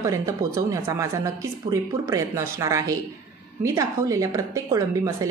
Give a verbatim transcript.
पर्यंत पोहोचवण्याचा माझा नक्कीच पुरेपूर प्रयत्न असणार आहे। मी दाखवलेल्या प्रत्येक कोळंबी मसाले